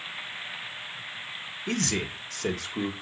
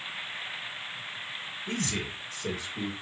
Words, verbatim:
"Is it?" said Scrooge.